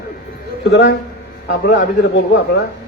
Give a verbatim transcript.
সুতরাং আপনারা আমি যেটা বলবো আপনারা